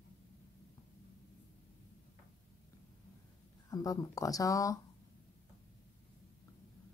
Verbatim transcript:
한번 묶어서